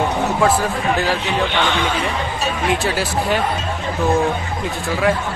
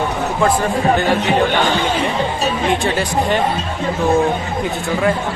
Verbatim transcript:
ऊपर सिर्फ डिनर के लिए और खाने पीने के लिए, नीचे डेस्क है तो नीचे चल रहा है।